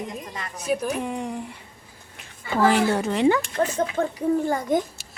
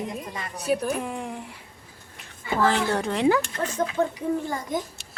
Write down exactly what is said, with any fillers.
सेतो है पहेँलोहरु हैन